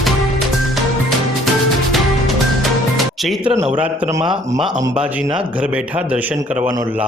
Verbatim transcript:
ચૈત્ર નવરાત્રમાં મા અંબાજીના ઘર બેઠા દર્શન કરવાનો લાભ